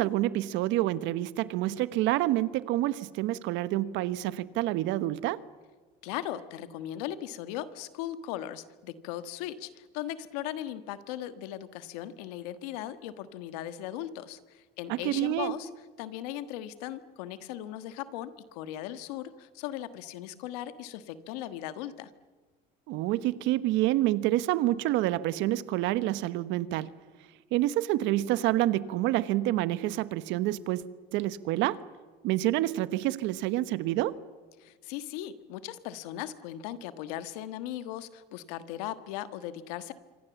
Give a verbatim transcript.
¿Algún episodio o entrevista que muestre claramente cómo el sistema escolar de un país afecta la vida adulta? Claro, te recomiendo el episodio School Colors de Code Switch, donde exploran el impacto de de la educación en la identidad y oportunidades de adultos. En ¡Ah, qué Asian bien! Boss también hay entrevistas con exalumnos de Japón y Corea del Sur sobre la presión escolar y su efecto en la vida adulta. Oye, qué bien. Me interesa mucho lo de la presión escolar y la salud mental. En esas entrevistas hablan de cómo la gente maneja esa presión después de la escuela. ¿Mencionan estrategias que les hayan servido? Sí, sí, muchas personas cuentan que apoyarse en amigos, buscar terapia o dedicarse